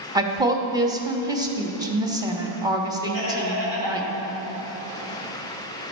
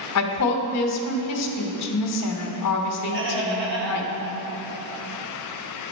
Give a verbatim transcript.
I quote this from his speech in the Senate, August eighteenth,